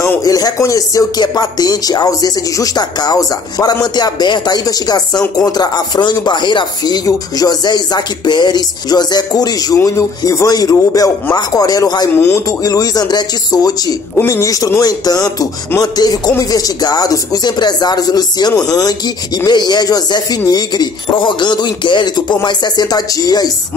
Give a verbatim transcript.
Ele reconheceu que é patente a ausência de justa causa para manter aberta a investigação contra Afrânio Barreira Filho, José Isaac Pérez, José Cury Júnior, Ivan Irubel, Marco Aurélio Raimundo e Luiz André Tissotti. O ministro, no entanto, manteve como investigados os empresários Luciano Hang e Meyer José Nigre, prorrogando o inquérito por mais sessenta dias.